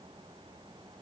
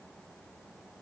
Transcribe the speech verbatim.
(no speech)